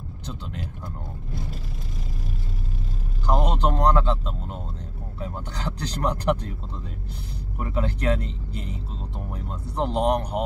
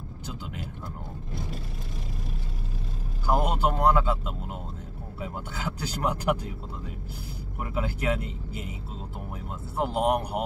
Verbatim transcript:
ちょっとね、あの買おうと思わなかったものをね、今回また買ってしまったということで、これから引き合いに家に行こうと思います。It's a long haul.